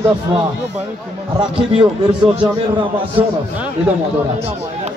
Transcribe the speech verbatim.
Rakibiu Mirzo Jamil Ramazanov. Idam adorat.